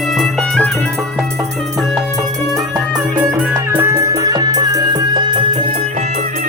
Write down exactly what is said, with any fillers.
(no speech)